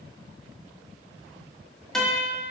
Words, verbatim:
(no speech)